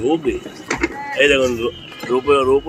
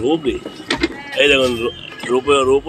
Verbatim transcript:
রোদে এই দেখুন রূপে রূপ